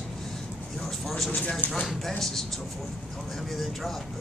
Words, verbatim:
You know, as far as those guys dropping passes and so forth, I don't know how many they dropped, but